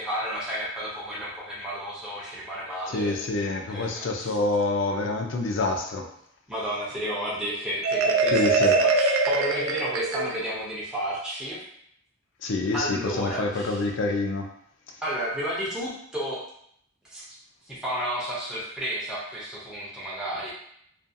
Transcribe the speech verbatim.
ma sai che poi dopo quello è un po' che il maloso ci rimane male. Sì, sì, poi è successo veramente un disastro. Madonna, ti ricordi che, che, che sì, sì. Povero Pellegrino, quest'anno vediamo di rifarci. Sì, allora, sì, possiamo fare qualcosa di carino. Allora, prima di tutto si fa una cosa a sorpresa a questo punto magari.